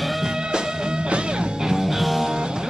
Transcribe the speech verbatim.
(no speech)